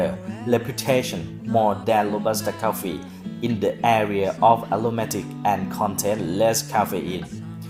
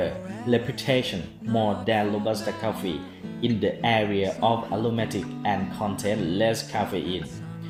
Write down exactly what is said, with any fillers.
reputation more than Robusta coffee in the area of aromatic and contain less caffeine.